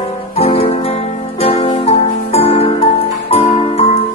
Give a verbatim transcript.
(no speech)